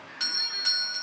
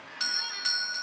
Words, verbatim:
(no speech)